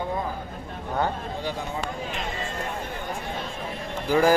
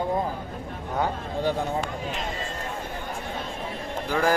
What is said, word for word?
దూడ